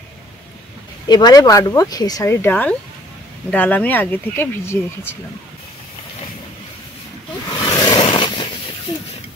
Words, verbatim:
এবারে বাটবো খেসারি ডাল। ডাল আমি আগে থেকে ভিজিয়ে রেখেছিলাম।